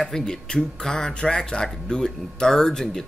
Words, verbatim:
and get two contracts. I could do it in thirds and get